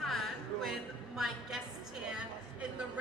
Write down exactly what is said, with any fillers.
With my guest here in the